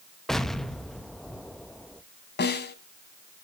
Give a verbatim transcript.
(no speech)